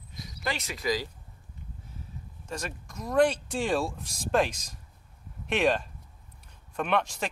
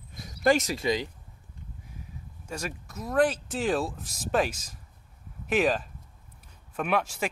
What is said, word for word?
Basically, there's a great deal of space here for much thicker